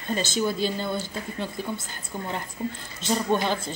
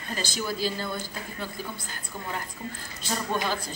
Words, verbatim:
بحال العشيوه ديالنا واجده كيف ما قلت لكم بصحتكم وراحتكم. جربوها